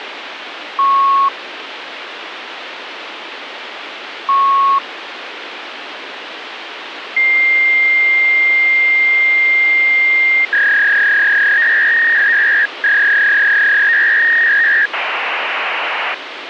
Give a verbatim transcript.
(no speech)